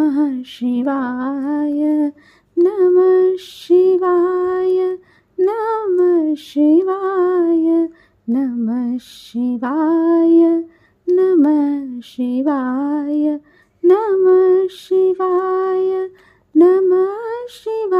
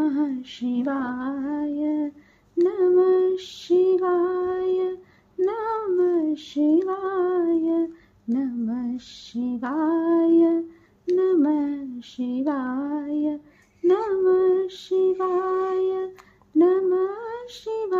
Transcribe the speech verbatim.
नमः शिवाय नमः शिवाय नमः शिवाय नमः शिवाय नमः शिवाय नमः शिवाय नमः शिवाय।